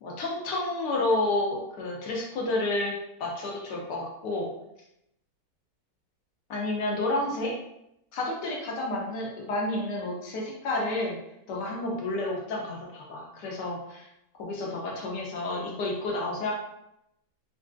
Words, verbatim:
뭐 텅텅으로 그 드레스 코드를 맞춰도 좋을 것 같고 아니면 노란색? 가족들이 가장 많는 많이 입는 옷의 색깔을 "너가 한번 몰래 옷장 가서 봐 봐. 그래서 거기서 너가 정해서 이거 입고 나오세요."